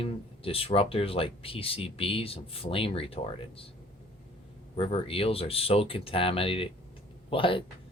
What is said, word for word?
disruptors like P C Bs and flame retardants. River eels are so contaminated. What?